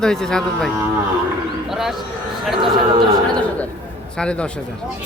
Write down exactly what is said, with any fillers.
হয়েছে সাদত ভাই? সাড়ে দশ হাজার সাড়ে দশ হাজার